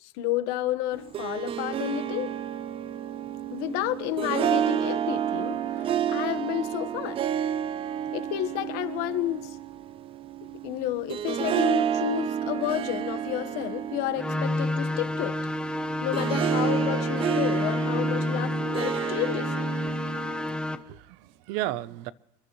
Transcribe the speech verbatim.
slow down or fall apart a little without invalidating everything I have built so far. It feels like I once, you know, it feels like you choose a version of yourself, you are expected to stick to it, no matter how much you grow or how much life life changes. Yeah, that